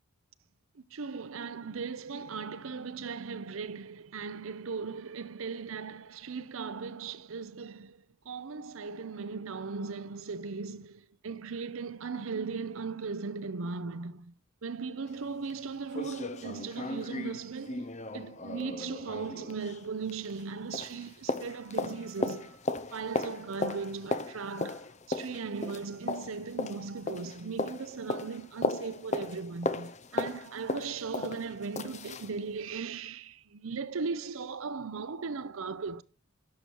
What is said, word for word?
True, and there is one article which I have read, and it told it tell that street garbage is the common sight in many towns and cities, and creating unhealthy and unpleasant environment. When people throw waste on the road Footsteps on instead of using concrete, dustbin, female it leads uh, to foul smell, confused. pollution, and the street spread of diseases. Piles of garbage attract stray animals, insects, and mosquitoes, making the surrounding unsafe for everyone. And I was shocked when I went to De- Delhi and literally saw a mountain of garbage.